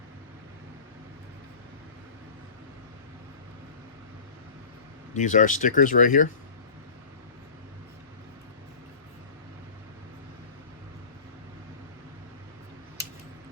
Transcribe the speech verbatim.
These are stickers right here.